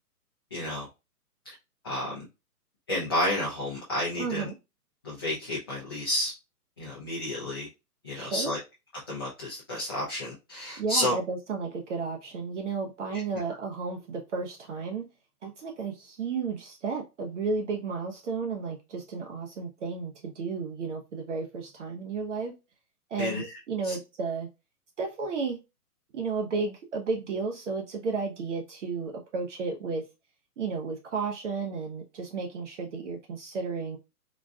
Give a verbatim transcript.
you know? Um, and buying a home, I need to Mhm. to vacate my lease, you know, immediately, you know, so I Sure. think month-to-month is the best option. Yeah, So that does sound like a good option. You know, buying yeah, a, a home for the first time, that's like a huge step, a really big milestone, and like just an awesome thing to do, you know, for the very first time in your life. it And, you know, is. it's uh it's definitely, you know, a big a big deal. So it's a good idea to approach it with, you know, with caution and just making sure that you're considering